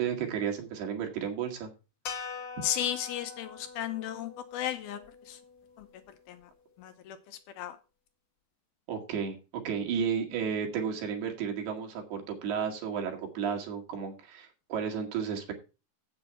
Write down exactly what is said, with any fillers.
de que querías empezar a invertir en bolsa. Sí, sí, estoy buscando un poco de ayuda porque es súper complejo el tema, más de lo que esperaba. Ok, ok. ¿Y eh, te gustaría invertir, digamos, a corto plazo o a largo plazo? Como, ¿cuáles son tus expectativas?